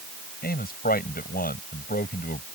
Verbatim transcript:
Amos brightened at once and broke into a